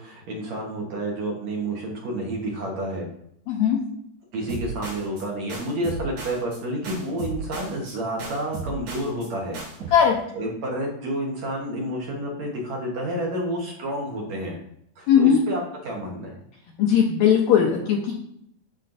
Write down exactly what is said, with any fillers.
इंसान होता है जो अपने इमोशंस को नहीं दिखाता है, हुँ, हुँ। किसी के सामने रोता नहीं है। मुझे ऐसा लगता है पर्सनली कि वो इंसान ज़्यादा कमज़ोर होता है। करेक्ट। ए, पर जो इंसान इमोशन अपने दिखा देता है रादर वो स्ट्रॉन्ग होते हैं। हुँ, तो हुँ। इस पे आपका क्या मानना है? जी, बिल्कुल, क्योंकि